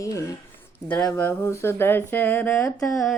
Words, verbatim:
द्रवहु सुदशरथ